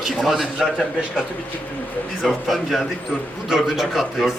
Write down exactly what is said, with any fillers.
İki Ama tane. Siz zaten beş katı bitirdiniz. Biz alttan geldik, dört, bu dördüncü kattayız.